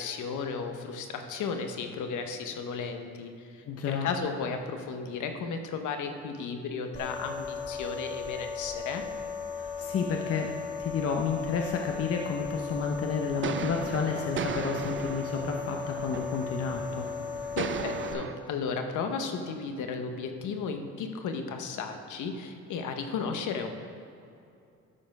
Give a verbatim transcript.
pressione o frustrazione se i progressi sono lenti. Per Già. caso vuoi approfondire come trovare equilibrio tra ambizione e benessere? Sì, perché ti dirò, mi interessa capire come posso mantenere la motivazione senza però sentirmi sopraffatta quando punto in alto. Perfetto, allora prova a suddividere l'obiettivo in piccoli passaggi e a riconoscere